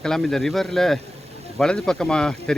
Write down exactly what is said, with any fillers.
கிளம்பி இந்த ரிவரில் வலது பக்கமாக தெரியும்.